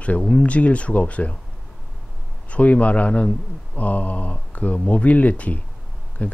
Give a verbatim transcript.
움직일 수가 없어요. 소위 말하는 어, 그 모빌리티,